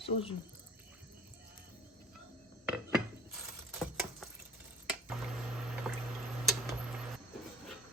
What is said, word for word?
소주.